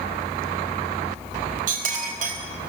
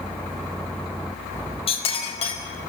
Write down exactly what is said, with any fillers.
(no speech)